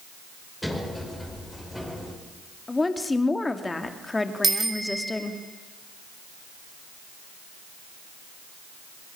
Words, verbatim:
I want to see more of that, cried Graham, resisting.